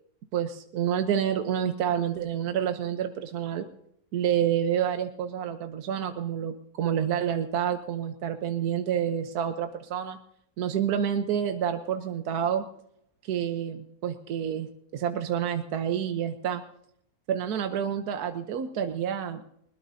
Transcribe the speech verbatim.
pues uno al tener una amistad, al mantener una relación interpersonal, le debe varias cosas a la otra persona, como lo, como lo es la lealtad, como estar pendiente de esa otra persona, no simplemente dar por sentado que, pues, que esa persona está ahí y ya está. Fernando, una pregunta, ¿a ti te gustaría